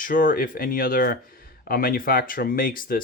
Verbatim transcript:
sure if any other uh, manufacturer makes this